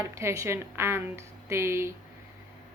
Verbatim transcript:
adaptation and the